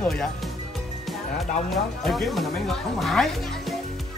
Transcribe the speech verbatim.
người vậy? Dạ, đông lắm. Em kiếm mình là mấy người không phải.